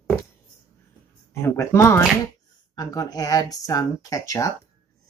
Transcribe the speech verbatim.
And with mine, I'm going to add some ketchup.